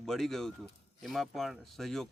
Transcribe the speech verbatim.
બળી ગયું હતું, એમાં પણ સહયોગ